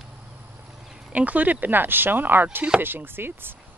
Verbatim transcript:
Included but not shown are two fishing seats,